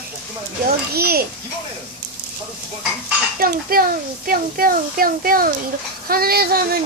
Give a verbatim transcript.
여기 뿅뿅뿅뿅뿅뿅 이렇게 하늘에서는